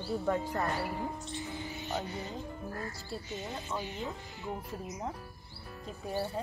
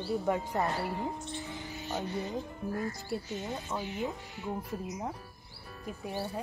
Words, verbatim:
भी बड्स आ गई हैं और ये नीच के पेड़ और ये गुमफरीना के पेड़ है।